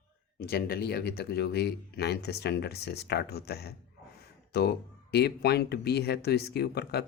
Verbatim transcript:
generally अभी तक जो भी नाइन्थ स्टैंडर्ड से स्टार्ट होता है, तो ए पॉइंट बी है तो इसके ऊपर का